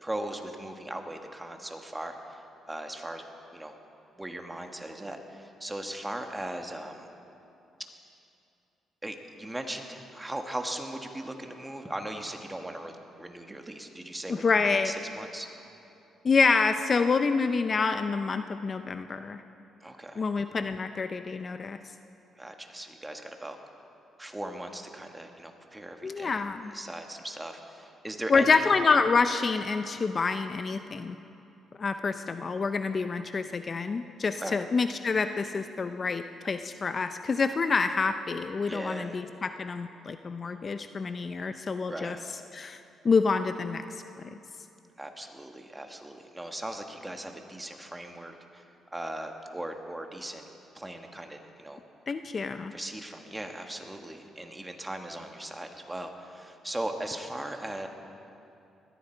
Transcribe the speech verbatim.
pros with moving outweigh the cons so far, uh, as far as you know where your mindset is at. So as far as um, eh, you mentioned how how soon would you be looking to move? I know you said you don't want to re- renew your lease. Did you say within the next Right. six months? Yeah, so we'll be moving out in the month of November Okay, when we put in our thirty-day notice. gotcha. So you guys got about four months to kind of you know prepare everything and, and Yeah. decide some stuff. Is there We're any? definitely not rushing into buying anything, uh, first of all. We're gonna be renters again, just Okay. to make sure that this is the right place for us. Because if we're not happy, we don't wanna Yeah. be stuck in a like, a mortgage for many years, so we'll Right. just move on to the next place. Absolutely, absolutely. No, it sounds like you guys have a decent framework, uh, or or a decent plan to kind of, you know, Thank you. proceed from. Yeah, absolutely. And even time is on your side as well. So as far as